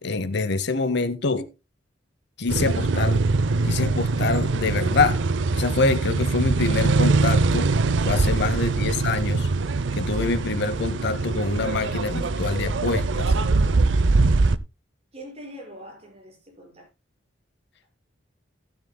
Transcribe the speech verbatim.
eh, desde ese momento quise apostar, quise apostar de verdad. Esa fue, creo que fue mi primer contacto, fue hace más de diez años que tuve mi primer contacto con una máquina virtual de apuestas. ¿Quién te llevó a tener este contacto?